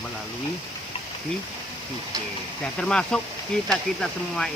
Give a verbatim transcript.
melalui di I G. Dan termasuk kita-kita semua